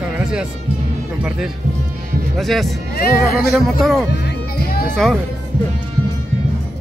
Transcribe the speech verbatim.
Gracias por compartir. Gracias. Saludos a la familia Montoro. Eso.